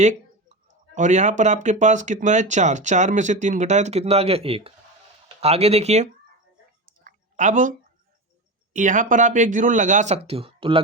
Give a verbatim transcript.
एक, और यहाँ पर आपके पास कितना है चार, चार में से तीन घटाए तो कितना आ गया एक। आगे देखिए, अब यहाँ पर आप एक जीरो लगा सकते हो तो लग